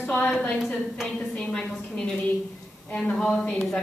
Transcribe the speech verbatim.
First of all, I would like to thank the Saint Michael's community and the Hall of Fame